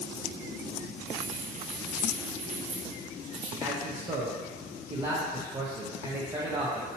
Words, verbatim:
As exposed, he laughed his forces, and they started off